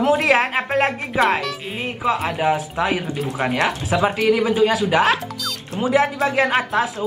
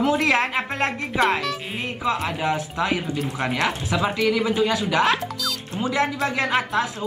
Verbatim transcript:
Kemudian apalagi guys, ini kok ada setir di bukan ya. Seperti ini bentuknya sudah. Kemudian di bagian atas